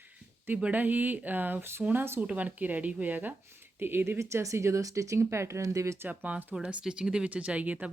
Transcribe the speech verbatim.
ਤੇ ਬੜਾ ਹੀ ਸੋਹਣਾ ਸੂਟ ਬਣ ਕੇ ਰੈਡੀ ਹੋਇਆਗਾ। ਤੇ ਇਹਦੇ ਵਿੱਚ ਅਸੀਂ ਜਦੋਂ ਸਟਿਚਿੰਗ ਪੈਟਰਨ ਦੇ ਵਿੱਚ ਆਪਾਂ ਥੋੜਾ ਸਟਿਚਿੰਗ ਦੇ ਵਿੱਚ ਜਾਈਏ ਤਾਂ